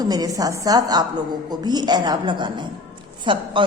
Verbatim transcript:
तो मेरे साथ साथ आप लोगों को भी एराब लगाना है सब।